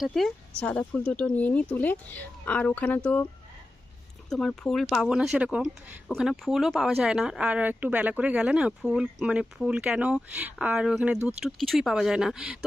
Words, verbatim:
একটাতে সাদা ফুল দুটো নিয়ে নিই তুলে। আর ওখানে তো তোমার ফুল পাবো না সেরকম, ওখানে ফুলও পাওয়া যায় না। আর একটু বেলা করে গেলে না ফুল মানে ফুল কেন আর ওখানে দুধ টুধ কিছুই পাওয়া যায় না। তো